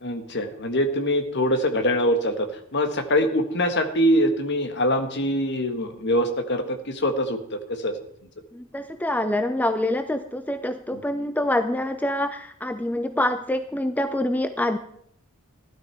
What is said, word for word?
अच्छा. म्हणजे तुम्ही थोडंसं घड्याळावर चालतात. मग सकाळी उठण्यासाठी तुम्ही अलार्मची व्यवस्था करतात, की स्वतःच उठतात? कसं असतं तुमचं? अं, तसं ते अलार्म लावलेलाच असतो, सेट असतो. पण तो वाजण्याच्या आधी म्हणजे पाच एक मिनिटापूर्वी आध